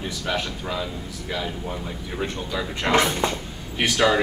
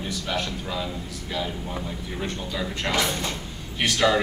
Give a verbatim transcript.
Sebastian Thrun, he's the guy who won like the original Darker Challenge. He started